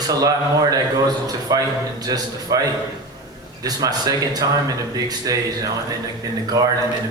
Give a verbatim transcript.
It's a lot more that goes into fighting than just the fight. This is my second time in the big stage, you know, in the, in the Garden, in the